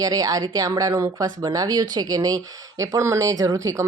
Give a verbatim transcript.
ત્યારે આ રીતે આમળાનો મુખવાસ બનાવ્યો છે કે નહીં એ પણ મને જરૂરથી કમેન્ટ